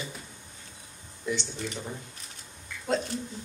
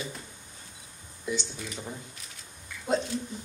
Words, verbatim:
Este, ¿qué está poniendo?